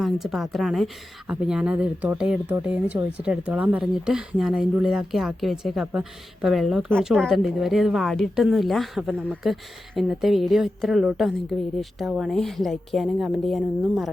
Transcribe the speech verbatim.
വാങ്ങിച്ച പാത്രമാണ്. അപ്പോൾ ഞാനത് എടുത്തോട്ടെ എടുത്തോട്ടെ എന്ന് ചോദിച്ചിട്ട് എടുത്തോളാൻ പറഞ്ഞിട്ട് ഞാൻ അതിൻ്റെ ഉള്ളിലാക്കി ആക്കി വെച്ചേക്കാം. അപ്പോൾ ഇപ്പോൾ വെള്ളമൊക്കെ ഒഴിച്ച് കൊടുത്തിട്ടുണ്ട്. ഇതുവരെ അത് വാടിയിട്ടൊന്നുമില്ല. അപ്പോൾ നമുക്ക് ഇന്നത്തെ വീഡിയോ ഇത്രേ ഉള്ളൂ കേട്ടോ. നിങ്ങൾക്ക് വീഡിയോ ഇഷ്ടമാവുകയാണെങ്കിൽ ലൈക്ക് ചെയ്യാനും കമൻറ്റ് ചെയ്യാനും ഒന്നും മറക്കരുത്.